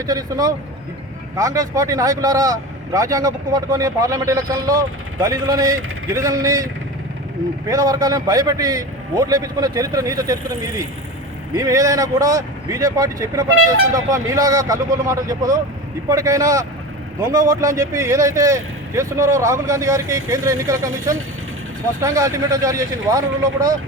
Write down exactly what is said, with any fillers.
హెచ్చరిస్తున్నాం. కాంగ్రెస్ పార్టీ నాయకులారా, రాజ్యాంగ బుక్కు పట్టుకొని పార్లమెంట్ ఎలక్షన్లో దళితులని, గిరిజనులని, పేద వర్గాలను భయపెట్టి ఓట్లు వేయించుకునే చరిత్ర నీచ చరిత్ర మీది. మేము ఏదైనా కూడా బీజేపీ పార్టీ చెప్పిన పని చేస్తుంది తప్ప మీలాగా కళ్ళుకొల్లు మాటలు చెప్పదు. ఇప్పటికైనా దొంగ ఓట్లు అని చెప్పి ఏదైతే చేస్తున్నారో రాహుల్ గాంధీ గారికి కేంద్ర ఎన్నికల కమిషన్ స్పష్టంగా అల్టిమేటం జారీ చేసింది. వారంలో కూడా